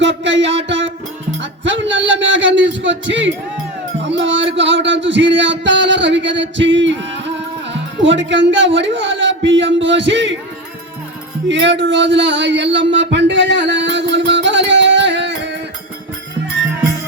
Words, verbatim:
ఒక్క ఆట అచ్చం నల్ల మేకను తీసుకొచ్చి అమ్మవారికి ఆవటంతో సీరి అద్దాల రవిక తెచ్చి ఒడికంగా ఒడివాల బియ్యం పోసి ఏడు రోజుల ఎల్లమ్మ పండుగ